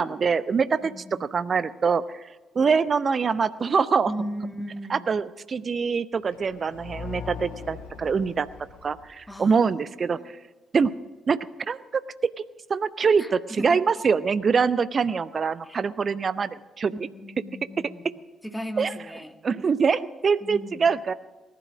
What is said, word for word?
なので、埋め立て地とか考えると、上野の山と、あと築地とか全部あの辺埋め立て地だったから海だったとか思うんですけど、でもなんか感覚的にその距離と違いますよね。グランドキャニオンからあのカリフォルニアまでの距離。違いますね。ね、全然違うから。